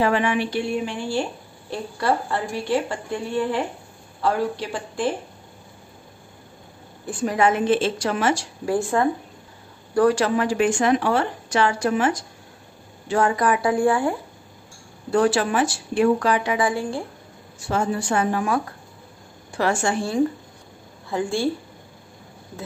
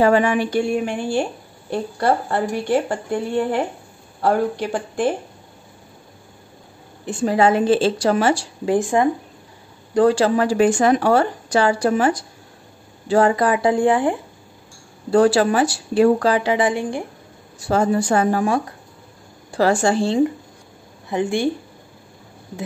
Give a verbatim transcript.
बनाने के लिए मैंने ये एक कप अरबी के पत्ते लिए हैं, अड़ूक के पत्ते। इसमें डालेंगे एक चम्मच बेसन, दो चम्मच बेसन और चार चम्मच ज्वार का आटा लिया है, दो चम्मच गेहूं का आटा डालेंगे, स्वाद अनुसार नमक, थोड़ा सा हींग, हल्दी,